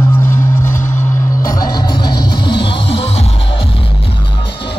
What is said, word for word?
(no speech)